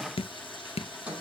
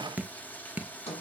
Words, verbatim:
(no speech)